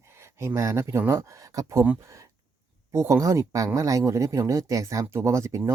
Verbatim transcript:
ให้มานะพี่น้องเนาะครับผมปูของเฮานี่ปังมาหลายงวดแล้วเด้อพี่น้องเด้อแตกสามตัวบ่ว่าสิเป็น